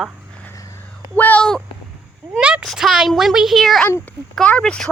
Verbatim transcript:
Well, next time when we hear a garbage truck